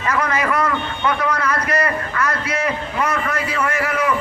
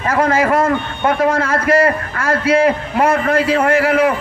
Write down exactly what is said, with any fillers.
এখন এখন বর্তমান আজকে আজ দিয়ে মোট নয় দিন হয়ে গেল।